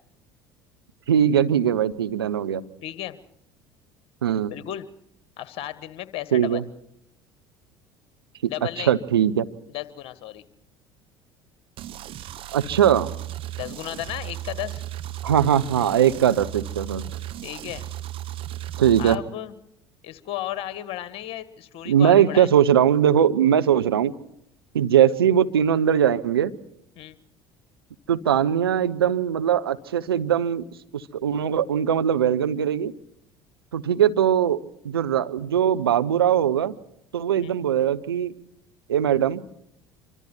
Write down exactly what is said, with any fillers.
ठीक है ठीक है भाई, ठीक, डन हो गया। ठीक है। हम्म। बिल्कुल। अब सात दिन में पैसा ठीक है। डबल। ठीक, डबल अच्छा नहीं, ठीक है। दस गुना, सॉरी। अच्छा। दस गुना था ना, एक का दस। हाँ हाँ हाँ, एक का दस, एक का दस। ठीक है। ठीक है। अब इसको और आगे बढ़ाना है या स्टोरी को आगे मैं क्या बढ़ाएं? सोच रहा हूँ, देखो मैं सोच रहा हूँ कि जैसे ही वो तीनों अंदर जाएंगे, हम्म। तो तानिया एकदम मतलब अच्छे से एकदम उसका उनका उनका मतलब वेलकम करेगी। तो ठीक है, तो जो रा- जो बाबू राव होगा, तो वो हम्म। एकदम बोलेगा कि ए मैडम,